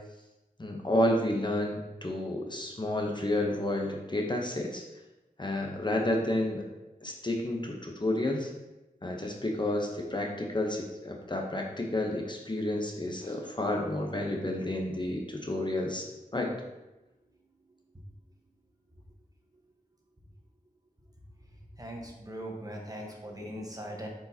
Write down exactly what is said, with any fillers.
mm, all we learn to small real world data sets uh, rather than sticking to tutorials uh, just because the practical ex- uh, the practical experience is uh, far more valuable than the tutorials, right? Thanks, bro. Uh, Thanks for the insight.